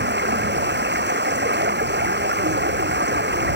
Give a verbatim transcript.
(no speech)